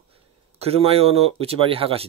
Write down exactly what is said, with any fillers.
車用の内張り剥がし